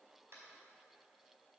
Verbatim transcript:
(no speech)